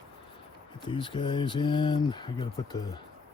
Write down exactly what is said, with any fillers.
Get these guys in. I gotta put the